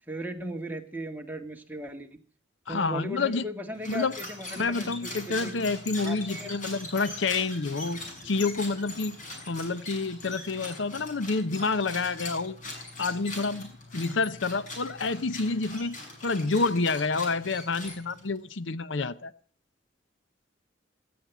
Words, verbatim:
Favourite movie रहती है murder mystery वाली। तो हाँ बॉलीवुड मतलब में भी कोई पसंद है क्या मतलब आपके कि मैं मर्डर बताऊं मिस्ट्री एक के तरह से ऐसी मूवी आप जिसमें मतलब थोड़ा चैलेंज हो चीज़ों को मतलब कि मतलब कि एक तरह से ऐसा होता है ना मतलब दि- दिमाग लगाया गया हो, आदमी थोड़ा रिसर्च कर रहा हो और ऐसी चीज़ें जिसमें थोड़ा जोर दिया गया हो, ऐसे आसानी से ना मिले वो चीज़ देखने में मजा आता है।